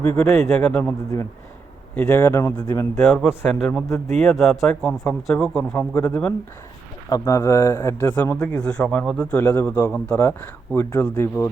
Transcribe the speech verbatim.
Copy করে এই জায়গাটার মধ্যে দিবেন, এই জায়গাটার মধ্যে দিবেন, দেওয়ার পর সেন্ডের মধ্যে দিয়ে যা চায় কনফার্ম চাইবো কনফার্ম করে দিবেন। আপনার অ্যাড্রেসের মধ্যে কিছু সময়ের মধ্যে চলে যাবে, তখন তারা উইথড্রল দিব